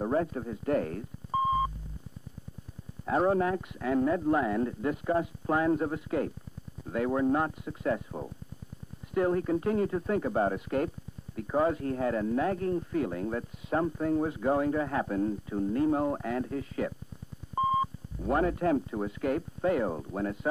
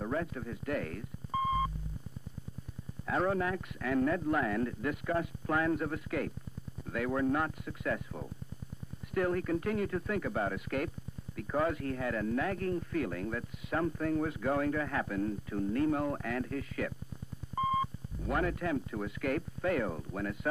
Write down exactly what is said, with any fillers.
the rest of his days, Aronnax and Ned Land discussed plans of escape. They were not successful. Still, he continued to think about escape because he had a nagging feeling that something was going to happen to Nemo and his ship. One attempt to escape failed when a